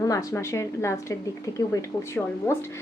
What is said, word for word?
March মাসের লাস্টের দিক থেকে ওয়েট করছি অলমোস্ট।